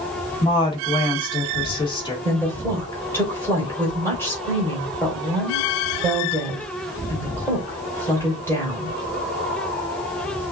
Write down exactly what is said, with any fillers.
Maud glanced at her sister. Then the flock took flight with much screaming, but one fell dead, and the cloak fluttered down.